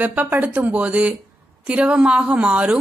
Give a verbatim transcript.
வெப்பப்படுத்தும் போது திரவமாக மாறும்.